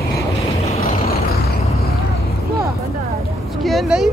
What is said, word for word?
Sikienda hivi.